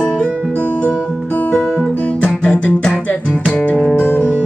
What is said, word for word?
(no speech)